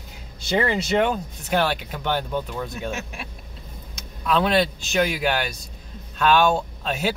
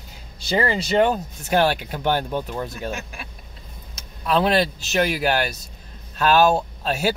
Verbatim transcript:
share and show. It's kind of like I combined both the words together. I'm going to show you guys how a hip